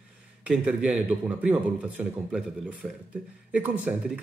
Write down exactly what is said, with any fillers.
che interviene dopo una prima valutazione completa delle offerte e consente di